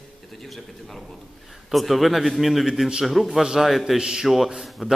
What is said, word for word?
і тоді вже піти на роботу. Тобто ви, на відміну від інших груп, вважаєте, що в